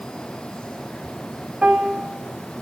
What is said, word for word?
(no speech)